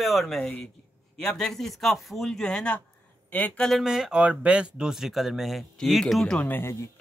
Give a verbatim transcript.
और में है। ये आप देख सकते इसका फूल जो है ना एक कलर में है और बेस दूसरे कलर में है, ये टू टोन में है जी।